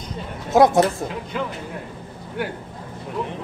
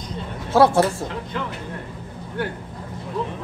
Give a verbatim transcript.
허락 받았어.